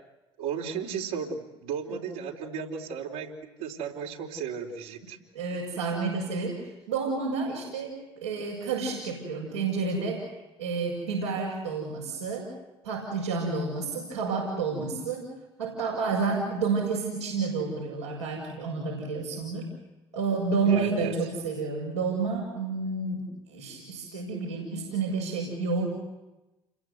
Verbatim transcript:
Onun için için sordum. Dolma deyince aklım bir anda sarmaya gitti. Sarmayı çok severim diyecektim. Evet, sarmayı da severim. Dolmada işte e, karışık yapıyorum. Tencerede e, biber dolması, patlıcan dolması, kabak dolması. Hatta bazen domatesin içinde dolduruyorlar. Belki onu da biliyorsundur. O dolmayı da çok seviyorum. Dolma işte ne bileyim üstüne de şey yoğurt